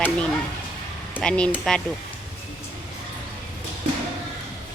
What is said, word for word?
ปลานิลปลานิลปลาดุก